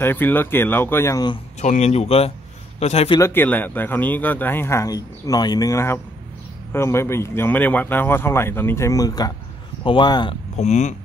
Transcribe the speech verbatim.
ใช้ฟิลเลอร์เกจเราก็ยังชนกันอยู่ก็ก็ใช้ฟิลเลอร์เกจแหละแต่คราวนี้ก็จะให้ห่างอีกหน่อยนึงนะครับเพิ่มไปอีกยังไม่ได้วัดนะว่าเท่าไหร่ตอนนี้ใช้มือกะเพราะว่าผม